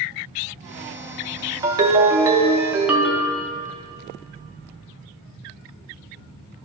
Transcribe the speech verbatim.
(no speech)